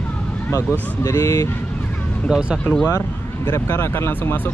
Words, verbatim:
bagus, jadi nggak usah keluar, GrabCar akan langsung masuk